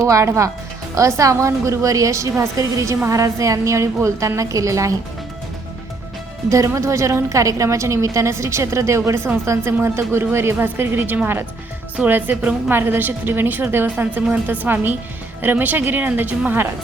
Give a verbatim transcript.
वाढवा असं आवाहन गुरुवर्य श्री भास्कर गिरीजी महाराज यांनी आणि बोलताना केलेलं आहे. धर्मध्वजारोहण कार्यक्रमाच्या निमित्तानं श्री क्षेत्र देवगड संस्थानचे महंत गुरुवर्य भास्कर गिरीजी महाराज, सोहळ्याचे प्रमुख मार्गदर्शक त्रिवेणेश्वर देवस्थानचे महंत स्वामी रमेशागिरीनंदजी महाराज,